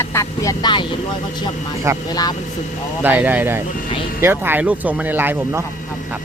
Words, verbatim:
ตัดเปลี่ยนได้เห็นรอยเขาเชื่อมมาเวลามันสึกออกได้ได้ได้เดี๋ยวถ่ายรูปส่งมาในไลน์ผมเนาะครับ